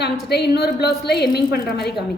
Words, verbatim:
காமிச்சிட்டேன். இன்னொரு ப்ளவுஸில் எம்மிங் பண்ணுற மாதிரி காமிக்கிறேன்.